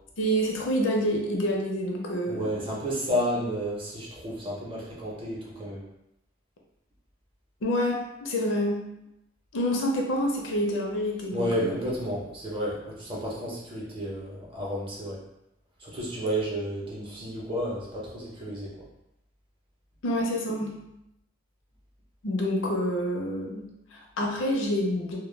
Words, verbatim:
C'est c'est trop idéali idéalisé donc heu, Ouais, c'est un peu sale, heu, aussi je trouve, c'est un peu mal fréquenté et tout quand même. mouais, c'est vrai. On se sentait pas en sécurité, la vérité donc Ouais, heu, complètement, c'est vrai. Ouais, tu te sens pas trop en sécurité, heu, à Rome, c'est vrai. Surtout si tu voyages, heu, tu une fille ou quoi, heu, c'est pas trop sécurisé, quoi. ouais, c'est ça. Donc heu, après j'ai donc